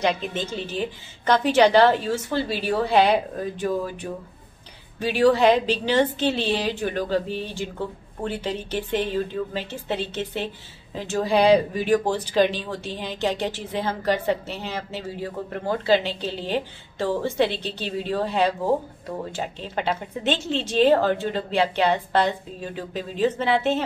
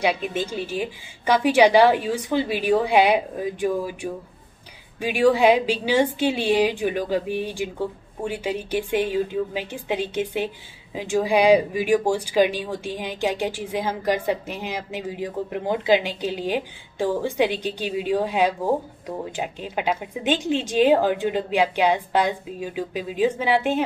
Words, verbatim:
जाके देख लीजिए, काफी ज्यादा यूजफुल वीडियो है। जो जो वीडियो है बिगनर्स के लिए, जो लोग अभी जिनको पूरी तरीके से यूट्यूब में किस तरीके से जो है वीडियो पोस्ट करनी होती हैं, क्या क्या चीजें हम कर सकते हैं अपने वीडियो को प्रमोट करने के लिए, तो उस तरीके की वीडियो है वो, तो जाके फटाफट से देख लीजिए। और जो लोग भी आपके आसपास यूट्यूब पे वीडियोस बनाते हैं